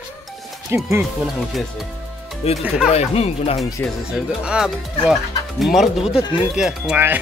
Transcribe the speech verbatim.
hm kuna hangsiase itu sekolah hm kuna hangsiase saya itu ah wah mard budet mungkin wah